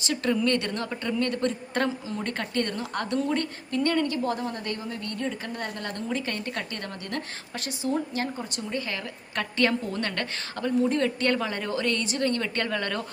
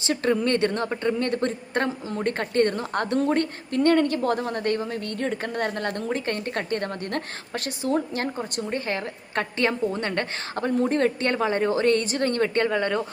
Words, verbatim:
കുറച്ച് ട്രിം ചെയ്തിരുന്നു. അപ്പോൾ ട്രിം ചെയ്തപ്പോൾ ഒരു ഇത്ര മുടി കട്ട് ചെയ്തിരുന്നു. അതും കൂടി പിന്നെയാണ് എനിക്ക് ബോധം വന്നത്, ദൈവമേ വീഡിയോ എടുക്കേണ്ടതായിരുന്നല്ലോ, അതും കൂടി കഴിഞ്ഞിട്ട് കട്ട് ചെയ്താൽ മതിയെന്ന്. പക്ഷേ സൂൺ ഞാൻ കുറച്ചും കൂടി ഹെയർ കട്ട് ചെയ്യാൻ പോകുന്നുണ്ട്. അപ്പോൾ മുടി വെട്ടിയാൽ വളരോ, ഒരു ഏജ് കഴിഞ്ഞ് വെട്ടിയാൽ വളരോ,